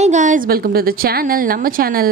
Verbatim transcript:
Hey guys, welcome to the channel. நம்ம channel